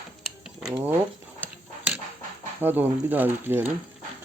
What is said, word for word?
Hop. Hadi onu bir daha yükleyelim.